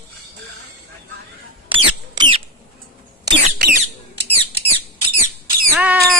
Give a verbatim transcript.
Hi.